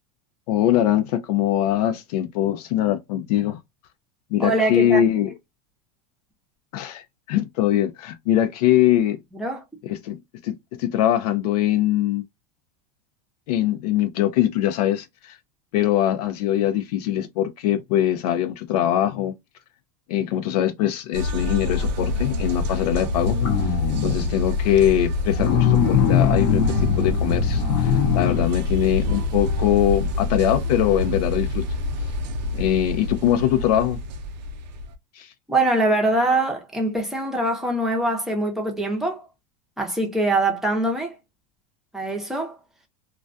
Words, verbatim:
Hola Aranza, ¿cómo vas? Tiempo sin hablar contigo. Mira Hola, ¿qué tal? que, todo bien, mira que ¿Bro? estoy, estoy, estoy trabajando en, en, en mi empleo que tú ya sabes, pero ha- han sido días difíciles porque pues había mucho trabajo. Eh, como tú sabes, pues eh, soy ingeniero de soporte en una pasarela de pago, entonces tengo que prestar mucho soporte a, a diferentes tipos de comercios. La verdad me tiene un poco atareado, pero en verdad lo disfruto. Eh, ¿y tú cómo vas con tu trabajo? Bueno, la verdad, empecé un trabajo nuevo hace muy poco tiempo, así que adaptándome a eso.